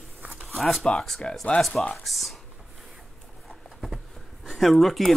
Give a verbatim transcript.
Last box, guys. Last box. A rookie.